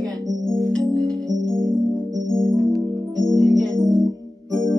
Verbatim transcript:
Again.